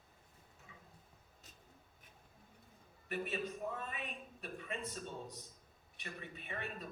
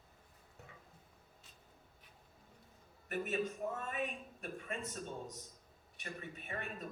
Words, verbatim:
that we apply the principles to preparing the